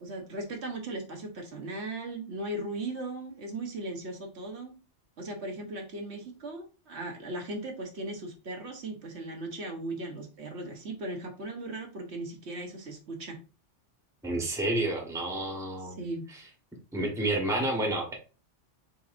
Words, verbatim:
O sea, respeta mucho el espacio personal, no hay ruido, es muy silencioso todo. O sea, por ejemplo, aquí en México, a- la gente pues tiene sus perros y pues en la noche aúllan los perros y así, pero en Japón es muy raro porque ni siquiera eso se escucha. ¿En serio? No. Sí. Mi, mi hermana, bueno,